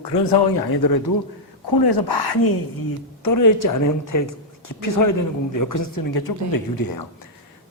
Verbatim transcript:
그런 상황이 아니더라도 코너에서 많이 이 떨어져 있지 않은 형태의 깊이 서야 되는 공도 역회선 쓰는 게 조금 네. 더 유리해요.